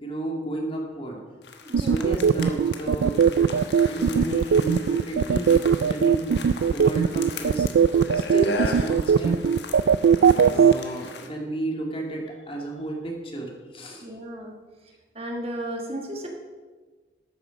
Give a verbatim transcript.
you know, going upward. So yes, the the ultimately ultimately winning the World Cup is still a small step uh, when we look at it as a whole picture. Yeah. And uh, since you said